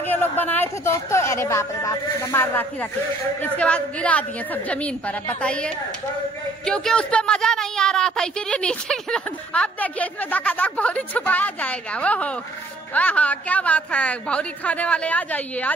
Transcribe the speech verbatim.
ये लोग बनाए थे दोस्तों, अरे बाप रे बाप, मार राखी राखी। इसके बाद गिरा दिए सब जमीन पर। अब बताइए, क्योंकि उस पर मजा नहीं आ रहा था इसीलिए नीचे गिरा। अब देखिए इसमें धकाधक भौरी छुपाया जाएगा। वो हो, हाँ क्या बात है, भौरी खाने वाले आ जाइए।